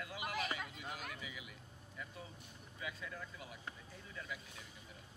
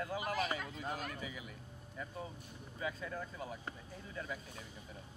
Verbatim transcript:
এত ব্যাক সাইডে রাখতে ভালো লাগছে এই দুইটার ব্যাক সাইডে